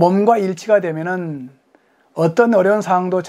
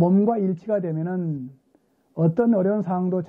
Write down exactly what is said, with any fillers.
몸과 일치가 되면은 어떤 어려운 상황도